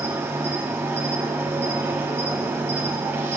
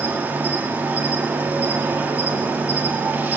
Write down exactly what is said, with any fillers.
(no speech)